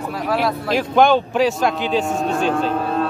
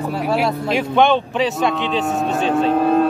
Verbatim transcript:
Olha, e qual o preço aqui desses bezerros aí?